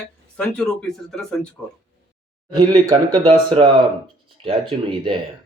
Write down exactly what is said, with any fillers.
ಸಂಚು ರೂಪಿಸಿರ್ತಾರೆ ಸಂಚುಕೋರು. ಇಲ್ಲಿ ಕನಕದಾಸರ ಸ್ಟ್ಯಾಚ್ಯೂನು ಇದೆ.